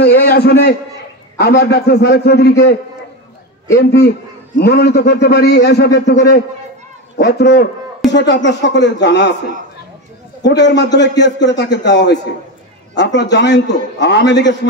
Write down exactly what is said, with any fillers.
এই আসনে আমার ডাক্তার সালেক চৌধুরীকে এমপি মনোনীত করতে পারি আশা ব্যক্ত করে অত্র বিষয়টা আপনার সকলের জানা আছে। কোর্টের মাধ্যমে কেস করে তাকে দেওয়া হয়েছে। আপনারা জানেন তো আওয়ামী লীগের